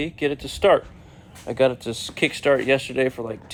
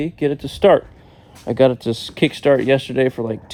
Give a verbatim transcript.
Get it to start. I got it to kickstart yesterday for like